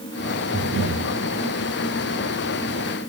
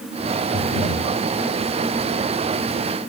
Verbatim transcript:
(no speech)